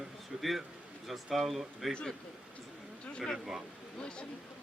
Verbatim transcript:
сюди заставило вийти перед вами.